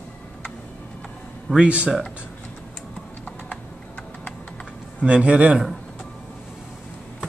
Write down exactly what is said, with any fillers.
reset, and then hit enter.